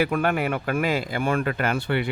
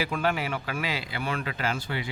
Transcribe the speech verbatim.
లేకుండా నేను ఒక్కడనే అమౌంట్ ట్రాన్స్ఫర్